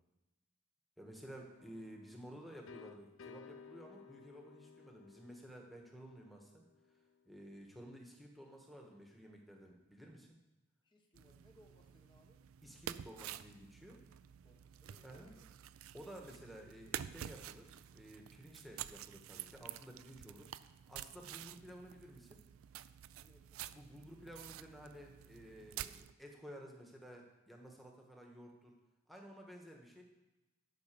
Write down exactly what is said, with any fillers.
Ya mesela e, bizim orada da yapıyorlardı. Kebap yapılıyor ama kuyu kebabını hiç duymadım. Bizim mesela ben Çorumluyum aslında. E, Çorum'da İskilip dolması vardır meşhur yemeklerden. Bilir misin? Hiç duymadım. Ne dolması dedin abi? İskilip dolması diye geçiyor. Yani, o da mesela e, etten yapılır. E, pirinçle yapılır tabii ki. Altında pirinç olur. Aslında bulgur pilavını bilir misin? Bu bulgur pilavının üzerine hani e, et koyarız mesela. Yanına salata falan yoğurttur. Aynı ona benzer bir şey.